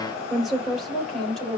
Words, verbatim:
When Sir Percival came to the